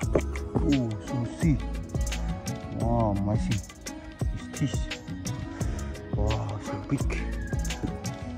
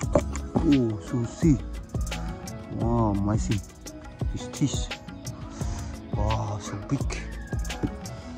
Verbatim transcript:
Oh, sushi. Wow, amazing. Is this? Wow, so big.